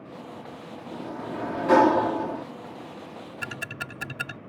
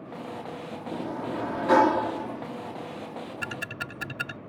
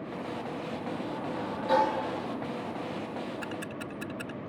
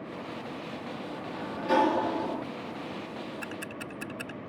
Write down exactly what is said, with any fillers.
(no speech)